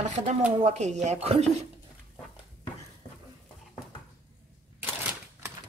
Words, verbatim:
انا خدامه وهو كي ياكل.